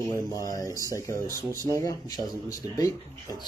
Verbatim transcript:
with my Seiko Schwarzenegger, which hasn't missed a beat. It's